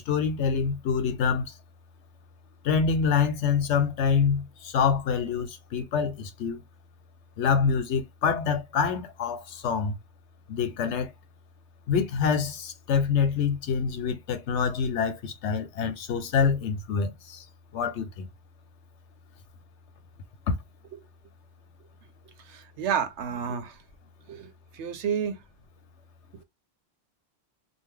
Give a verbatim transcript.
storytelling to rhythms, trending lines, and sometimes shock values. People still love music, but the kind of song they connect with has definitely changed with technology, lifestyle, and social influence. What do you think? Yeah, uh, if you see